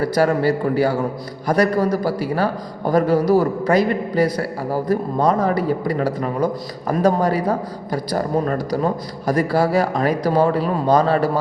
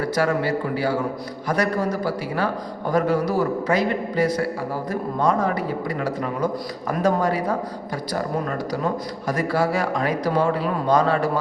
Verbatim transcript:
பிரச்சாரம் மேற்கொண்டே ஆகணும். அதற்கு வந்து பார்த்திங்கன்னா அவர்கள் வந்து ஒரு ப்ரைவேட் பிளேஸை, அதாவது மாநாடு எப்படி நடத்துனாங்களோ அந்த மாதிரி தான் பிரச்சாரமும் நடத்தணும். அதுக்காக அனைத்து மாவட்டங்களிலும் மாநாடு